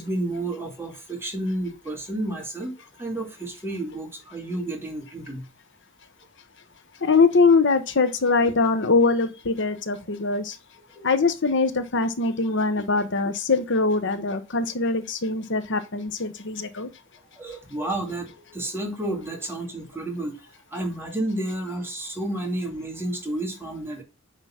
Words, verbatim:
Been more of a fiction person myself. What kind of history books are you getting into? Anything that sheds light on overlooked periods or figures. I just finished a fascinating one about the Silk Road and the cultural exchange that happened centuries ago. Wow, that the Silk Road, that sounds incredible. I imagine there are so many amazing stories from that